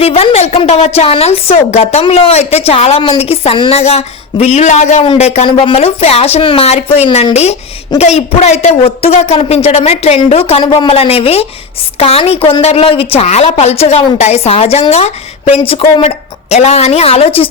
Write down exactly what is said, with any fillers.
Everyone welcome to our channel. So గతంలో అయితే చాలా మందికి సన్నగా విల్లులాగా ఉండే కనుబొమ్మలు ఫ్యాషన్ మారిపోయిందండి. ఇంకా ఇప్పుడైతే ఒత్తుగా కనిపించడమే ట్రెండ్ కనుబొమ్మలు అనేవి. కానీ కొందరిలో ఇవి చాలా పలుచగా ఉంటాయి. సహజంగా పెంచుకోవడం ఎలా అని ఆలోచిస్తూ